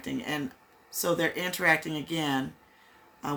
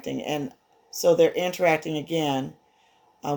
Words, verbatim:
And so they're interacting again uh,